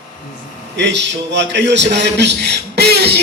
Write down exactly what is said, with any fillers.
Esho wa kayo sinabi